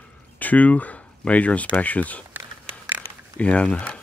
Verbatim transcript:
two major inspections in